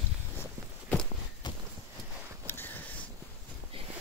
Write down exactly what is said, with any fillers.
(no speech)